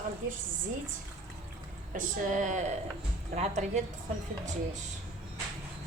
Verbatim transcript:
غندير الزيت باش العطريه تدخل في الدجاج.